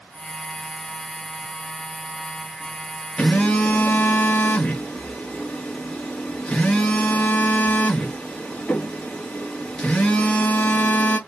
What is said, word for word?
(no speech)